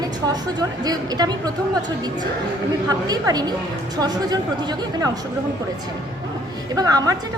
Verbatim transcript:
ছশো জন, যে এটা আমি প্রথম বছর দিচ্ছি, আমি ভাবতেই পারিনি ছশো জন প্রতিযোগী এখানে অংশগ্রহণ করেছেন। এবং আমার যেটা